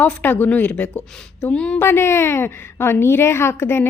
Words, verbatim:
ಸಾಫ್ಟಾಗೂ ಇರಬೇಕು. ತುಂಬಾ ನೀರೇ ಹಾಕದೇ